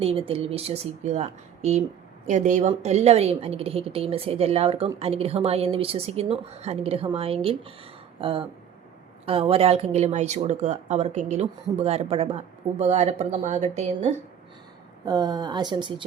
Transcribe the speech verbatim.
ദൈവത്തിൽ വിശ്വസിക്കുക. ഈ ദൈവം എല്ലാവരെയും അനുഗ്രഹിക്കട്ടെ. ഈ മെസ്സേജ് എല്ലാവർക്കും അനുഗ്രഹമായി എന്ന് വിശ്വസിക്കുന്നു. അനുഗ്രഹമായെങ്കിൽ ഒരാൾക്കെങ്കിലും അയച്ചു കൊടുക്കുക, അവർക്കെങ്കിലും ഉപകാരപ്രദ ഉപകാരപ്രദമാകട്ടെ എന്ന് ആശംസിച്ചു.